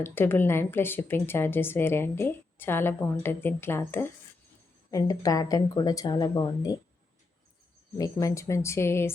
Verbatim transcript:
Triple nine plus shipping charges వేరే అండి. చాలా బాగుంటుంది దీని క్లాత్ అండ్ ప్యాటర్న్ కూడా చాలా బాగుంది. మీకు మంచి మంచి